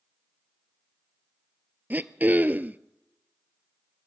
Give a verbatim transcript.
(no speech)